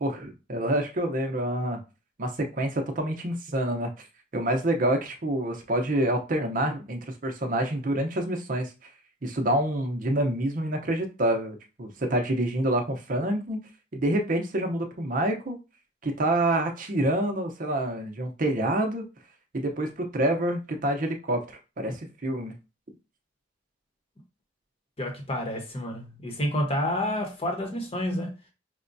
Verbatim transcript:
Pô, eu acho que eu lembro, é uma, uma sequência totalmente insana, né? E o mais legal é que, tipo, você pode alternar entre os personagens durante as missões. Isso dá um dinamismo inacreditável. Tipo, você tá dirigindo lá com o Franklin e de repente você já muda pro Michael, que tá atirando, sei lá, de um telhado, e depois pro Trevor, que tá de helicóptero. Parece filme. Pior que parece, mano. E sem contar fora das missões, né?